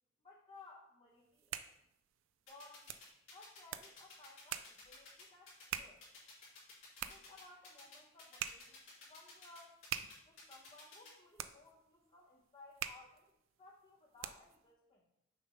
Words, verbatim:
But the Maliki, the first carries a kind of ability that's rare. Think about the moments of Maliki when you are with someone who truly knows you from inside out and trusts you without any restraint.